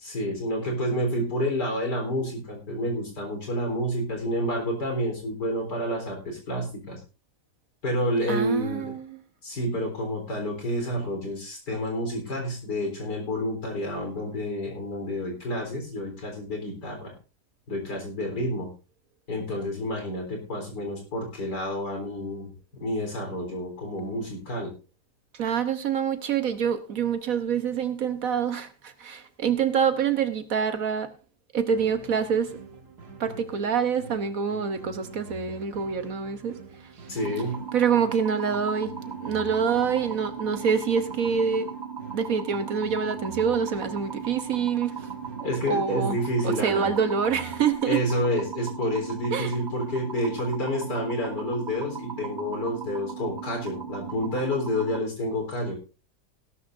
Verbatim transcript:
Sí, sino que pues me fui por el lado de la música, pues me gusta mucho la música, sin embargo también soy bueno para las artes plásticas, pero el, el- Ah, sí, pero como tal lo que desarrollo es temas musicales, de hecho en el voluntariado en donde, en donde doy clases, yo doy clases de guitarra, doy clases de ritmo, entonces imagínate más o menos por qué lado va mi, mi desarrollo como musical. claro, suena muy chévere. Yo, yo muchas veces he intentado, he intentado aprender guitarra, he tenido clases particulares, también como de cosas que hace el gobierno a veces, Sí, pero como que no la doy, no lo doy, no, no sé si es que definitivamente no me llama la atención o se me hace muy difícil es que es o, o difícil, cedo al ajá. dolor. Eso es, es por eso es difícil porque de hecho ahorita me estaba mirando los dedos y tengo los dedos con callo, la punta de los dedos ya les tengo callo.